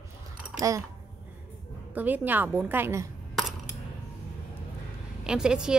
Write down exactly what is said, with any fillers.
Đây này, tôi viết nhỏ bốn cạnh này. Em sẽ chia